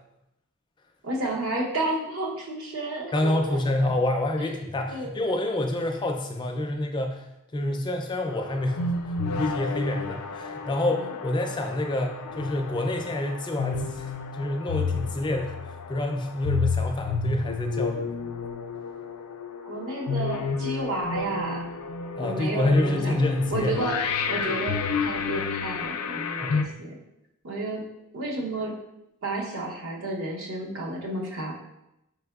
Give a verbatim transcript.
我小孩刚刚出生。刚刚出生啊，我还我还以为挺大，因为我因为我就是好奇嘛，就是那个就是虽然虽然我还没有，估计也很远的，然后我在想那个就是国内现在这鸡娃子就是弄得挺激烈的，不知道你你有什么想法对于孩子的教育？国内的鸡娃呀，我啊，对，没有国内就是竞争很激烈嘛。我觉得，我觉得太变态了，这嗯些。我觉得为什么把小孩的人生搞得这么差？